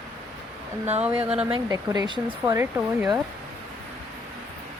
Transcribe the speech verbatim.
And now we are gonna make decorations for it over here.